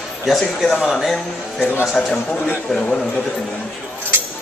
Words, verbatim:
Ya sé que queda malament fer un assaig en públic, però bueno, és el que tenim.